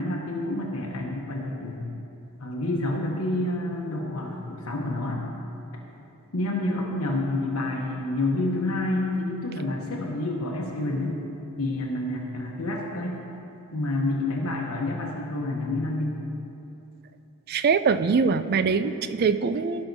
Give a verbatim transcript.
là cái mũ bật đèn này vẫn uh, ghi dấu được cái độ uh, sóng của nó. Nếu em nhớ không nhầm thì bài nhiều view thứ hai thì tức là bài xếp hợp lý của Experience thì là nhạc u ét đây mà mình đánh bại ở Despacito là nhạc Milan. Shape of You à, bài đấy chị thấy cũng